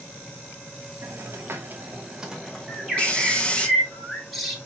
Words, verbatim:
(no speech)